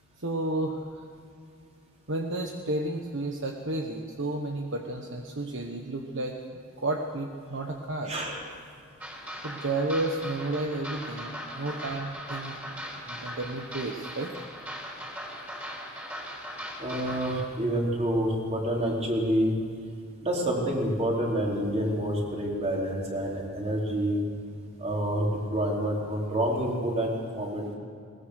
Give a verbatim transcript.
So when the steering wheels are crazy, so many buttons and switches, it looks like cockpit, not a car. So drivers memorize everything, no time to think under mid-race, right? Uh, even though button actually does something important when Indian modes break balance and energy uh, deployment on wrong input and common